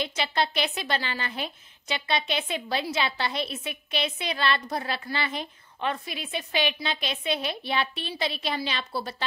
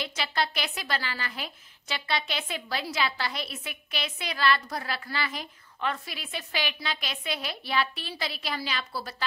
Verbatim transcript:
चक्का कैसे बनाना है, चक्का कैसे बन जाता है, इसे कैसे रात भर रखना है और फिर इसे फेंटना कैसे है, यह तीन तरीके हमने आपको बताया।